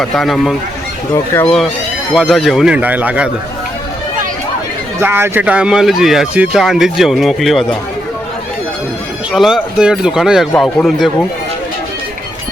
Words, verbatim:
आता ना मग डोक्यावर वाजा जेवून हिंडाय लागत जायच्या टायमाला जी याची तर आधीच जेवण मोकली होता चला तर दुकान एक भाव कडून देखू